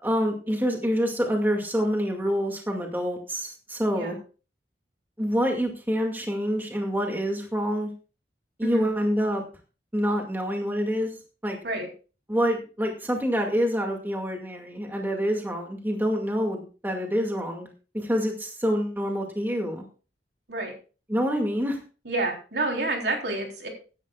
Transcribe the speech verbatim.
Um, you're just you're just under so many rules from adults. Yeah. So what you can change and what is wrong, Mhm. you end up not knowing what it is. Like Right. what like something that is out of the ordinary and it is wrong, you don't know that it is wrong because it's so normal to you. Right. You know what I mean? Yeah. No, yeah, exactly. It's it